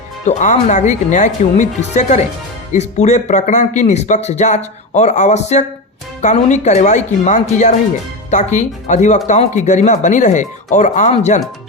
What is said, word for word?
तो आम नागरिक न्याय की उम्मीद किससे करें? इस पूरे प्रकरण की निष्पक्ष जांच और आवश्यक कानूनी कार्रवाई की मांग की जा रही है ताकि अधिवक्ताओं की गरिमा बनी रहे और आम जन